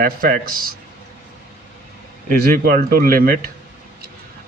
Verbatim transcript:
f x is equal to limit